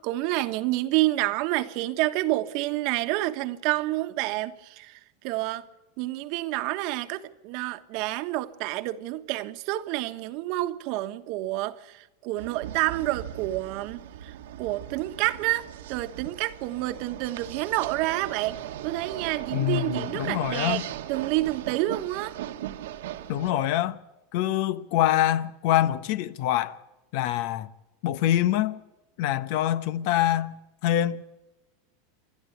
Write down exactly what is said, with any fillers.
Cũng là những diễn viên đó mà khiến cho cái bộ phim này rất là thành công luôn á bạn. Kiểu, ờ, những diễn viên đó là có th ờ, đã lột tả được những cảm xúc nè, những mâu thuẫn của của nội tâm rồi của của tính cách á, rồi tính cách của người từng từng được hé lộ ra á bạn. Tôi thấy nha, diễn viên Ừm, diễn rất đúng là rồi á. đạt từng ly từng tí luôn á. Đúng rồi á, cứ qua qua một chiếc điện thoại là bộ phim á làm cho chúng ta thêm